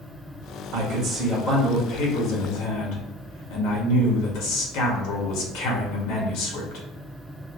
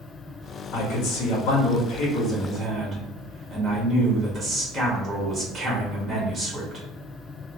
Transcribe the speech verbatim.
I could see a bundle of papers in his hand, and I knew that the scoundrel was carrying a manuscript.